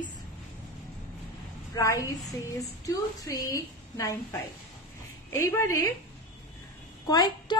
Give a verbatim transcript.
Price is two three nine five. এইবারে কয়েকটা